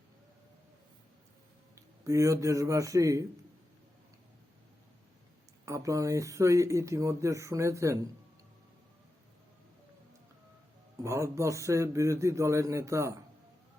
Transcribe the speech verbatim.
প্রিয় দেশবাসী, আপনারা নিশ্চয়ই ইতিমধ্যে শুনেছেন ভারতবর্ষের বিরোধী দলের নেতা